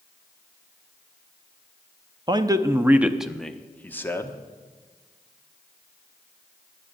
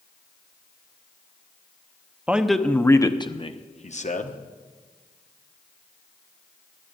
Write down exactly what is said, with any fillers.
Find it and read it to me, he said.